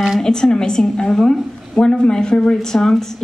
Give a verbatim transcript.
and it's an amazing album. One of my favorite songs